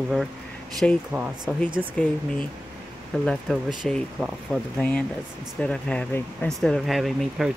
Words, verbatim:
over shade cloth. So he just gave me the leftover shade cloth for the van. That's instead of having instead of having me purchase